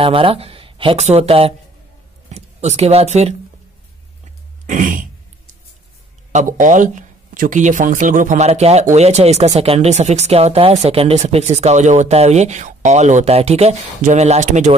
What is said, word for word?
हमारा हेक्स होता है। उसके बाद फिर अब ऑल, चूंकि ये फंक्शनल ग्रुप हमारा क्या है, OH है, इसका सेकेंडरी सफिक्स क्या होता है, सेकेंडरी सफिक्स इसका जो होता है ये ऑल होता है, ठीक है, जो हमें लास्ट में जोड़